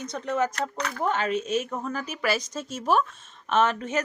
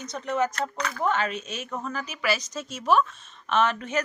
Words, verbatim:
screenshot লৈ WhatsApp কৰিব আৰু এই গহনাটি প্ৰাইস থাকিব দুই